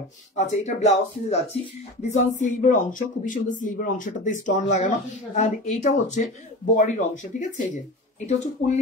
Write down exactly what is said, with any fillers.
আচ্ছা এটা ব্লাউজ নিতে যাচ্ছি, দিস অন স্লিভের অংশ, খুবই সুন্দর স্লিভের অংশটাতে স্টোন লাগানো, আর এইটা হচ্ছে বডির অংশ, ঠিক আছে? এই যে এটা হচ্ছে ফুল